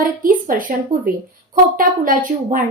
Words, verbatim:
तीस वर्षांपूर्वी खोपटा पुलाची उभारणी